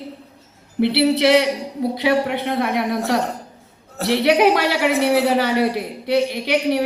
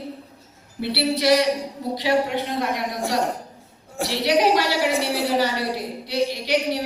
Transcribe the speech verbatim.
मीटिंगचे मुख्य प्रश्न झाल्यानंतर जे जे काही माझ्याकडे निवेदन आले होते ते एक एक निवेदन